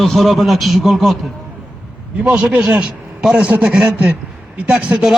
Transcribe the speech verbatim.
chorobę na krzyżu Golgoty. Mimo że bierzesz parę setek renty i tak se do